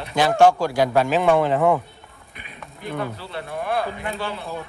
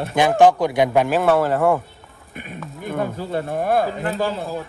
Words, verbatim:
ย่างต่อกดกันปั่นเมี่ยงเมาเลยฮะมีความสุขเลยเนาะ